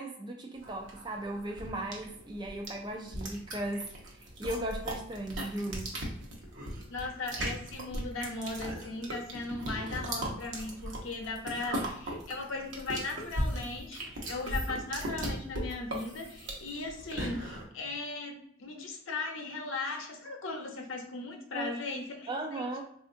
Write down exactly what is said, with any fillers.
do TikTok, sabe? Eu vejo mais e aí eu pego as dicas e eu gosto bastante, juro. Nossa, esse mundo da moda, assim, tá sendo mais da roda pra mim, porque dá pra... é uma coisa que vai naturalmente, eu já faço naturalmente na minha vida, e assim, é... me distrai, me relaxa. Sabe quando você faz com muito prazer e você nem uhum. sente